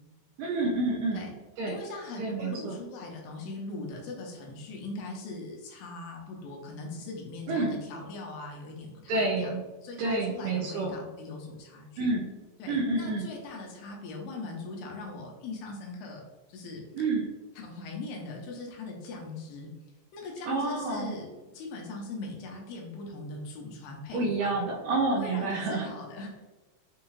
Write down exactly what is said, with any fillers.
嗯嗯嗯，对，因为对，像很对，多录没错。出来的东西录的这个程序应该是差不多，可能只是里面加的嗯。调料啊，有一点不太一样，对，所以它出对，来的味道没错。会有所差距。嗯，嗯对，那最嗯嗯。大的差别，《万峦猪脚》让我印象深刻，就是嗯。很怀念的就是它的酱汁。那个酱汁哦。是基本上是每家店不同的祖传不配方，一样的，哦，明白。不会让你知道的。